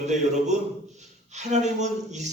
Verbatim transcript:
그런데 여러분, 하나님은 이